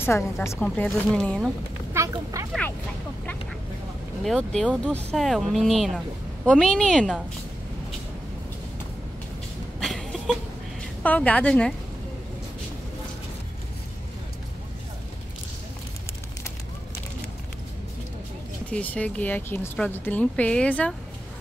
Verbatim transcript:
Só, gente, as comprinhas dos meninos. Vai comprar mais, vai comprar mais. Meu Deus do céu, menina. Ô, menina. Folgadas, né? Cheguei aqui nos produtos de limpeza.